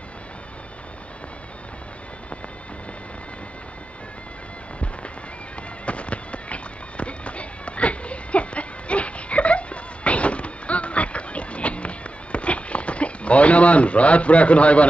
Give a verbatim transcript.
Oynaman, rahat bırakın hayvanı.